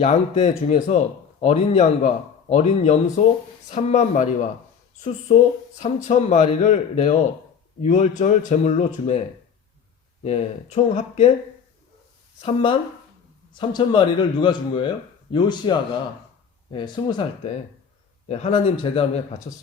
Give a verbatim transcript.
양떼 중에서 어린 양과 어린 염소 삼만 마리와 숫소 삼천 마리를 내어 유월절 제물로 주매. 예, 총 합계 삼만 삼천 마리를 누가 준 거예요? 요시야가 예, 스무 살 때 예, 하나님 제단에 바쳤어요.